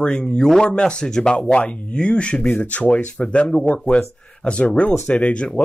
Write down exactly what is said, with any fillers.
your message about why you should be the choice for them to work with as a real estate agent.